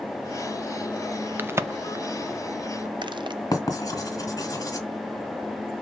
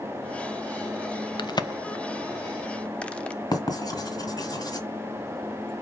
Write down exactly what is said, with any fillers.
(no speech)